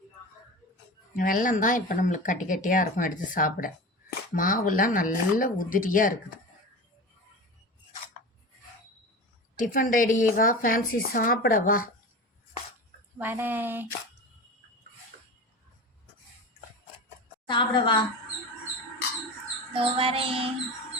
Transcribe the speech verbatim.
வெல்லம் தான் இப்போ நம்மளுக்கு கட்டி கட்டியாக இருக்கும் எடுத்து சாப்பிட. மாவுலாம் நல்ல உதிரியாக இருக்குது. டிஃபன் ரெடி, வா ஃபேன்சி சாப்பிட வா. வரேன், சாப்பிட வா. வரேன்.